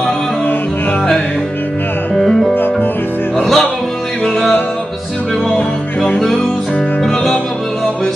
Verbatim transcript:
A lover will leave a love that simply won't come loose, but a lover will always